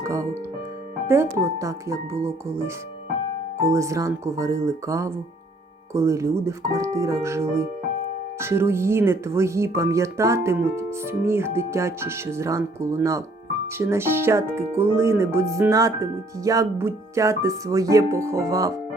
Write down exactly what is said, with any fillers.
Каву. Тепло так, як було колись, коли зранку варили каву, коли люди в квартирах жили. Чи руїни твої пам'ятатимуть сміх дитячий, що зранку лунав? Чи нащадки коли-небудь знатимуть, як буття ти своє поховав?